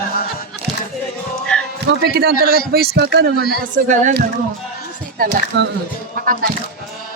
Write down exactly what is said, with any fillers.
Mapikitan talaga ito Boy Scout, ano man, nakasugal, ano. Masay talaga. Oo. Makatayo.